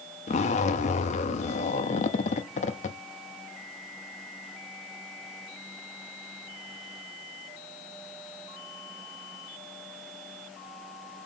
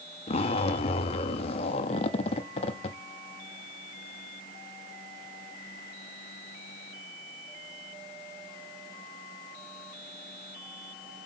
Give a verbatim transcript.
(no speech)